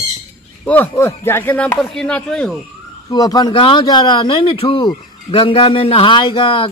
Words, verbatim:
ओह ओह जाके नाम पर की नाचो ही हो। तू अपन गांव जा रहा नहीं मिठू, गंगा में नहाएगा,